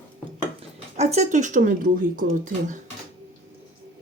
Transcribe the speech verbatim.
А це той, що ми другий колотили.